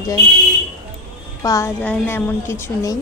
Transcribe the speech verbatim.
যায় পাওয়া যায় না এমন কিছু নেই।